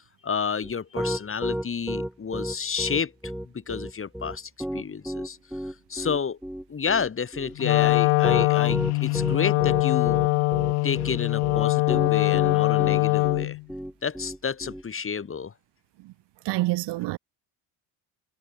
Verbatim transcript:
Uh, your personality was shaped because of your past experiences. So yeah, definitely, I, I, I, it's great that you take it in a positive way and not a negative way. That's that's appreciable. Thank you so much.